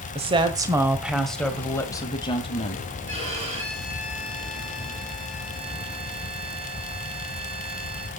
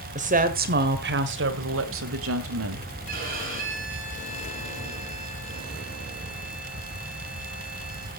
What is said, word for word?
A sad smile passed over the lips of the gentleman.